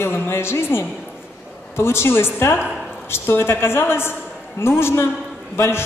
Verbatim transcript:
в моей жизни получилось так, что это оказалось нужно большое.